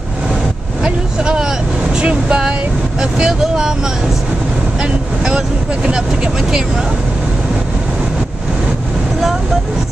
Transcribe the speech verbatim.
I just uh, drove by a field of llamas and I wasn't quick enough to get my camera. Llamas.